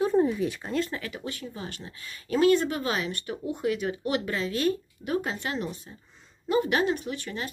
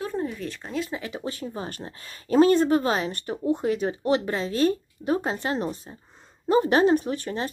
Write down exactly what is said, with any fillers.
архитектурную вещь, конечно, это очень важно. И мы не забываем, что ухо идет от бровей до конца носа. Но в данном случае у нас